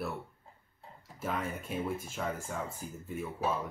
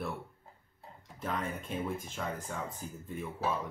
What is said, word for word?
Dope. Dying. I can't wait to try this out, see the video quality.